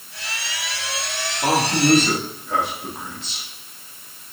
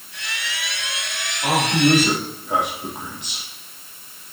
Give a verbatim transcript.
"Ah, who is it?" asked the prince.